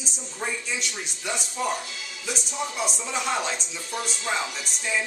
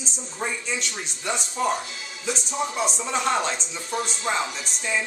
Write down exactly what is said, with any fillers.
Some great entries thus far. Let's talk about some of the highlights in the first round that stand